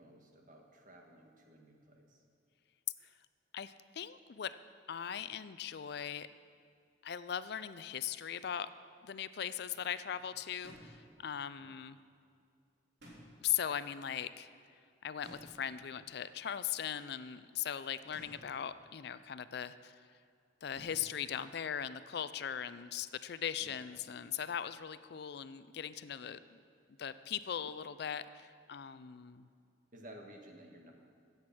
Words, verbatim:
most about traveling to a new place? I think what I enjoy, I love learning the history about the new places that I travel to. Um, so, I mean, like, I went with a friend, we went to Charleston, and so, like, learning about, you know, kind of the the history down there and the culture and the traditions, and so that was really cool, and getting to know the the people a little bit. Um, Is that a region that you're not?